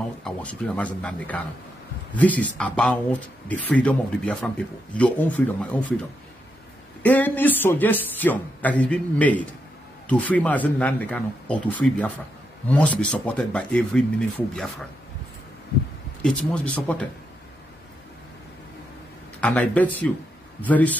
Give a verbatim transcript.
our Supreme Master Nnamdi Kanu. This is about the freedom of the Biafran people. Your own freedom, my own freedom. Any suggestion that is being made to free Master Nnamdi Kanu or to free Biafra must be supported by every meaningful Biafran. It must be supported. And I bet you, very soon,